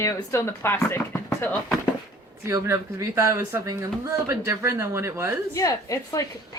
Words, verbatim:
You know, it was still in the plastic until... So you opened it up because we thought it was something a little bit different than what it was? Yeah, it's like